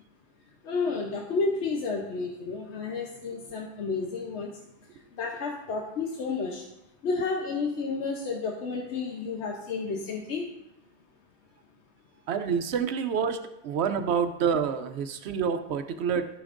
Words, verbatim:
Uh, documentaries are great, you know. I have seen some amazing ones that have taught me so much. Do you have any famous uh, documentary you have seen recently? I recently watched one about the history of particular